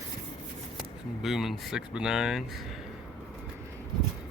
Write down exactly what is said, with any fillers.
Some Boomin six by nines.